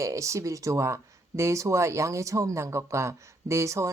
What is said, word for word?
십일 조와 내 소와 양이 처음 난 것과 내 소